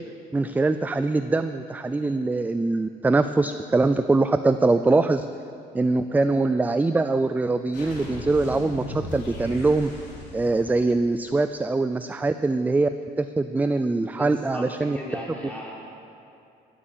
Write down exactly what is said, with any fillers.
من خلال تحاليل الدم وتحاليل التنفس والكلام ده كله. حتى انت لو تلاحظ انه كانوا اللعيبه او الرياضيين اللي بينزلوا يلعبوا الماتشات كان بيتعمل لهم زي السوابس او المساحات اللي هي بتاخد من الحلق علشان يكتشفوا